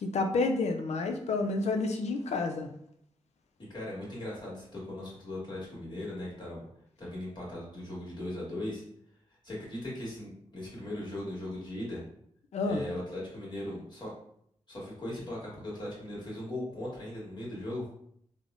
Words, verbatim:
que tá perdendo, mas pelo menos vai decidir em casa. E, cara, é muito engraçado, você tocou no assunto do Atlético Mineiro, né, que tá, tá vindo empatado do jogo de dois a dois. Você acredita que esse, nesse primeiro jogo, no jogo de ida, é, Ah, o Atlético Mineiro só, só ficou esse placar porque o Atlético Mineiro fez um gol contra ainda no meio do jogo?